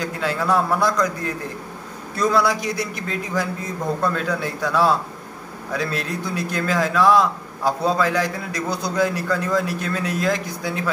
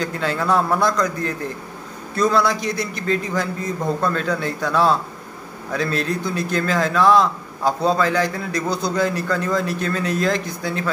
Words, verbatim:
यकीन आएगा ना, मना कर दिए थे। क्यों मना किए थे? इनकी बेटी बहन भी बहू का बेटा नहीं था ना। अरे मेरी तो निके में है ना, अफवाह फैलाए थे ना डिवोर्स हो गया, निकाह नहीं हुआ, निके में नहीं है, किसने नहीं